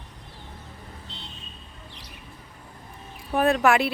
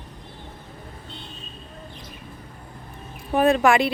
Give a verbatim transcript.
আমাদের বাড়ির